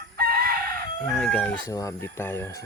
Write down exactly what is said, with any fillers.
Okay guys, so update tayo.